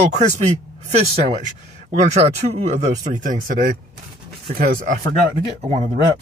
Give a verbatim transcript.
crispy fish sandwich. We're going to try two of those three things today because I forgot to get one of the wraps.